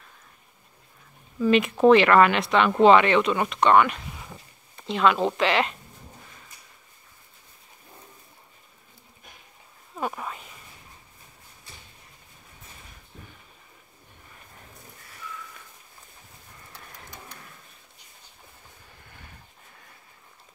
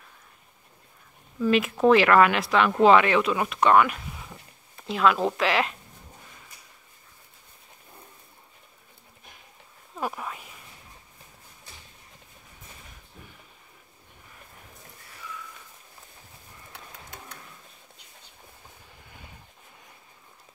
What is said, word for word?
Mikä koira hänestä on kuoriutunutkaan. Ihan upea. Oi.